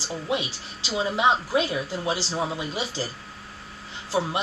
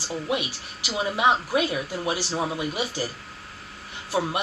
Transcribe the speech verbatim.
weight to an amount greater than what is normally lifted. For much